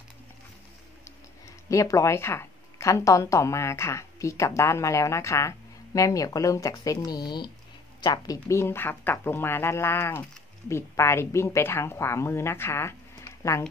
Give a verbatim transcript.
เรียบร้อยค่ะขั้นตอนต่อมาค่ะพลิกกลับด้านมาแล้วนะคะแม่เหมียวก็เริ่มจากเส้นนี้จับริบบิ้นพับกลับลงมาด้านล่างบิดปลายริบบิ้นไปทางขวามือนะคะหลัง